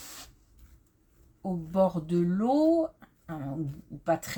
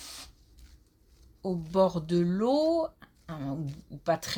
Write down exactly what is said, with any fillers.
au bord de l'eau, ou pas très